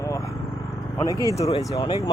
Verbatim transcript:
অনেকেই তো রয়েছে, অনেক